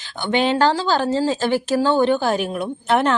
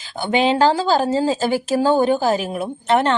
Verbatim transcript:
വേണ്ടാന്ന് പറഞ്ഞ് വെക്കുന്ന ഓരോ കാര്യങ്ങളും അവൻ